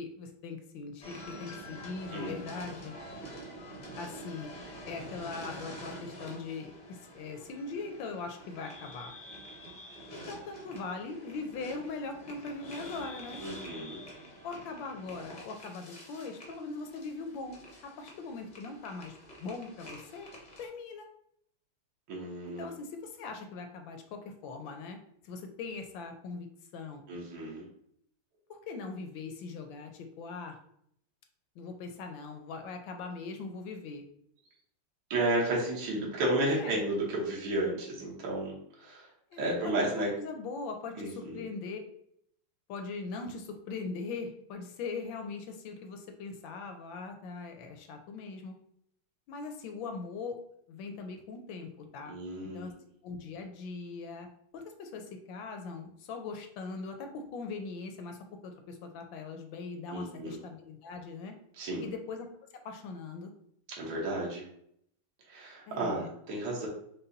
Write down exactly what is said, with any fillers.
que você tem que sentir, que tem que seguir de verdade, assim, é aquela, aquela questão de é, se um dia então eu acho que vai acabar, então tanto vale viver o melhor que eu para viver agora, né? Ou acabar agora, ou acabar depois, pelo menos você vive o bom. A partir do momento que não tá mais bom pra você, termina. Então, Hum, assim, se você acha que vai acabar de qualquer forma, né? Se você tem essa convicção, uhum. por que não viver e se jogar, tipo, ah, não vou pensar não, vai vai acabar mesmo, vou viver. É, faz sentido, porque eu não me É, arrependo do que eu vivi antes, então, é, é, por pode mais, vir uma né. coisa boa, pode te Uhum. surpreender, pode não te surpreender, pode ser realmente assim o que você pensava, ah, tá, é é chato mesmo. Mas assim, o amor vem também com o tempo, tá. Então Hum, assim, com o dia a dia. Quantas pessoas se casam só gostando, até por conveniência, mas só porque outra pessoa trata elas bem e dá uma certa uhum. estabilidade, né, e Sim, depois acaba se apaixonando. é verdade. Ah, É. tem razão.